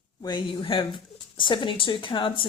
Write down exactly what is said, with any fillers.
where you have seventy-two cards